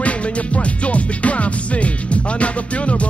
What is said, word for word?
scream in your front door, the crime scene. Another funeral.